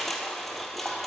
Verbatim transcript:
(no speech)